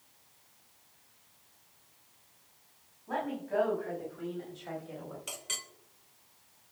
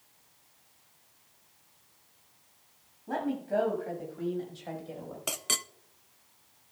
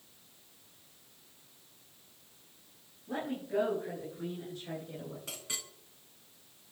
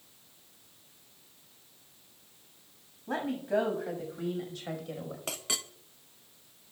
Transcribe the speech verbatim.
Let me go, cried the queen, and tried to get away.